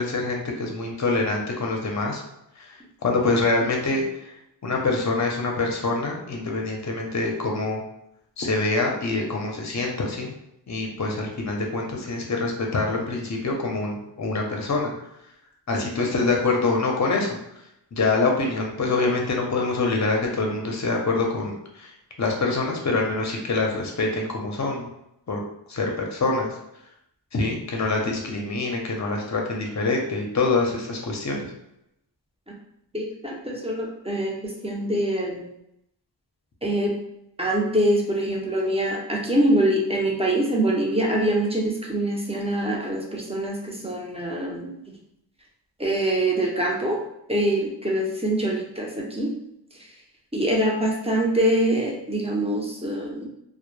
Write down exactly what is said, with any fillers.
ser gente que es muy intolerante con los demás, cuando pues realmente una persona es una persona independientemente de cómo se vea y de cómo se sienta, ¿sí? Y pues al final de cuentas tienes que respetarlo en principio como un- una persona, así tú estés de acuerdo o no con eso. Ya la opinión, pues obviamente no podemos obligar a que todo el mundo esté de acuerdo con las personas, pero al menos sí que las respeten como son, por ser personas. ¿Sí? Que no las discrimine, que no las traten diferente y todas estas cuestiones. Exacto, es solo eh, cuestión de eh, antes, por ejemplo, había aquí en mi, Boli- en mi país, en Bolivia, había mucha discriminación a, a las personas que son ah, eh, del campo, eh, que les dicen cholitas aquí, y era bastante, digamos, eh,